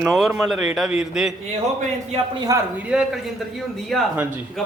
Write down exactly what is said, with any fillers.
normal rate ਆ ਵੀਰ ਦੇ ਇਹੋ ਬੇਨਤੀ ਆਪਣੀ ਹਰ ਵੀਡੀਓ ਕਲਜਿੰਦਰ ਜੀ ਹੁੰਦੀ ਆ ਹਾਂਜੀ